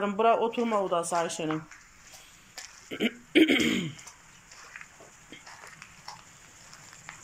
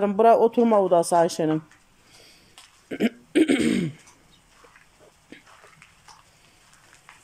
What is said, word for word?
Bura oturma odası Ayşe'nin.